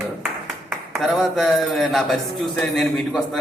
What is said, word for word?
తర్వాత నా పరిస్థితి చూస్తే నేను మీటికి వస్తాను.